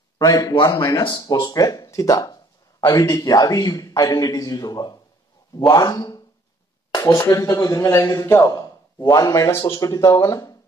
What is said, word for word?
Right, one minus cos square theta. अभी देखिए अभी आइडेंटिटीज यूज होगा, वन cos स्क्वायर थीटा को इधर में लाएंगे तो क्या होगा, one minus cos square theta होगा ना,